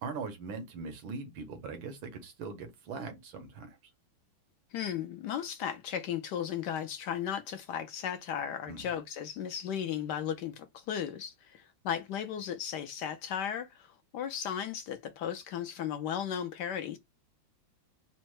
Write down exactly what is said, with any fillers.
aren't always meant to mislead people, but I guess they could still get flagged sometimes. Hmm. Most fact checking tools and guides try not to flag satire or Hmm. jokes as misleading by looking for clues, like labels that say satire or signs that the post comes from a well known parody.